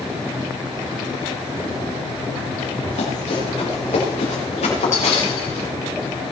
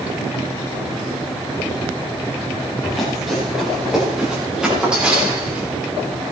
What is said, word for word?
(no speech)